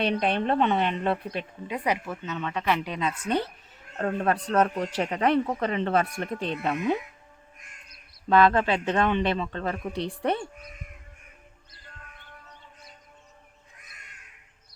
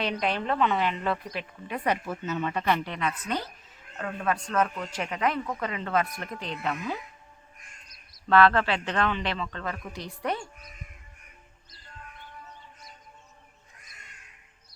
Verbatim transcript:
ఈ టైంలో మనం ఎండలోకి పెట్టుకుంటే సరిపోతుంది అనమాట. కంటైనర్స్ని రెండు వరుసల వరకు వచ్చాయి కదా, ఇంకొక రెండు వరుసలకి తీద్దాము. బాగా పెద్దగా ఉండే మొక్కల వరకు తీస్తే